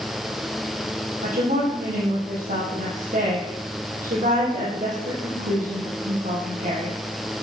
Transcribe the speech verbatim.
A remote viewing with yourself next day survives as desperate conclusion in Salter Carey.